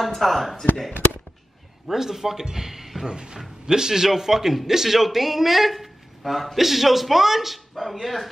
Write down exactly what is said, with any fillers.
one time today. Where's the fucking... Bro, this is your fucking... This is your thing, man? Huh? This is your sponge? Bro, yes.